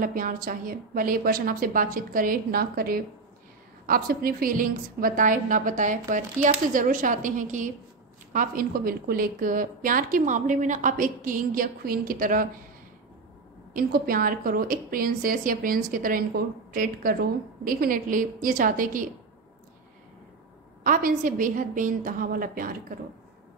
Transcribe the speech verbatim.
प्यार चाहिए, भले ये पर्सन आपसे बातचीत करे ना करे, आपसे अपनी फीलिंग्स बताए ना बताए, पर ये आपसे ज़रूर चाहते हैं कि आप इनको बिल्कुल एक प्यार के मामले में ना आप एक किंग या क्वीन की तरह इनको प्यार करो, एक प्रिंसेस या प्रिंस की तरह इनको ट्रीट करो। डेफिनेटली ये चाहते हैं कि आप इनसे बेहद बेइंतहा वाला प्यार करो।